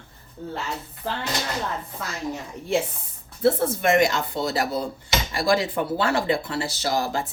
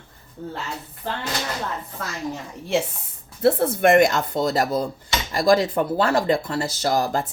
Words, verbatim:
lasagna, lasagna. Yes, this is very affordable. I got it from one of the corner shop, but